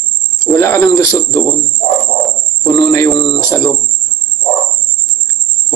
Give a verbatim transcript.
Wala ka nang lusot doon. Puno na yung sa loob.